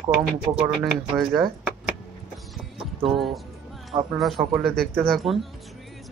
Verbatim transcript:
কম উপকরণেই হয়ে যায়। তো আপনারা সকলে দেখতে থাকুন।